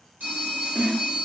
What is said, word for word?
(no speech)